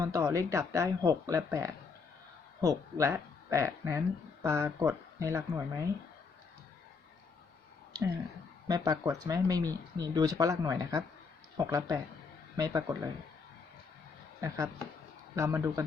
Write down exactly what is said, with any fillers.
ต่อเลขดับได้หกและแปดหกและแปดนั้นปรากฏในหลักหน่วยไหมอ่าไม่ปรากฏใช่ไหมไม่มีนี่ดูเฉพาะหลักหน่วยนะครับหกและแปดไม่ปรากฏเลยนะครับเรามาดูกัน